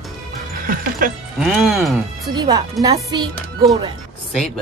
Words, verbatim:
うん。次はナシゴレン。Say it